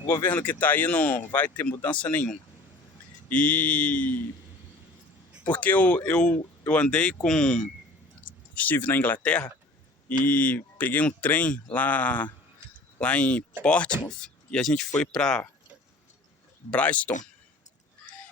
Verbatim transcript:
O governo que está aí não vai ter mudança nenhuma. E porque eu, eu, eu andei com... Estive na Inglaterra e peguei um trem lá, lá em Portsmouth e a gente foi para Brighton.